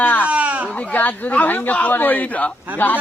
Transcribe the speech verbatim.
যদি গাছ যদি ভেঙে পড়ে